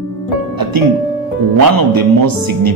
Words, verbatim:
I think one of the most significant